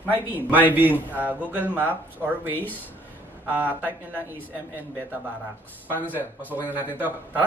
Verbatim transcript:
MyBean. MyBean. Uh, Google Maps or Waze. Uh, type nyo lang is M N Beta Barracks. Paano sir? Pasukin na natin to. Tara!